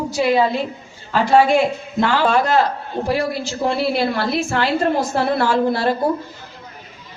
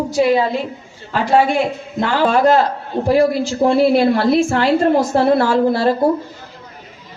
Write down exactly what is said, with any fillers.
చేయాలి. అట్లాగే నా బాగా ఉపయోగించుకొని నేను మళ్ళీ సాయంత్రం వస్తాను నాలుగున్నరకు.